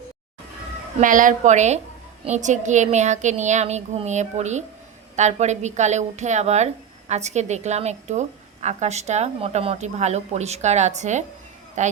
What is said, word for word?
মেলার পরে নিচে গিয়ে মেহাকে নিয়ে আমি ঘুমিয়ে পড়ি। তারপরে বিকালে উঠে আবার আজকে দেখলাম একটু আকাশটা মোটামুটি ভালো পরিষ্কার আছে, তাই